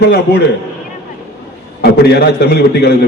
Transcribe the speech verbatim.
போடு அப்படி யாராச்சும் தமிழ் வெற்றி கழகம்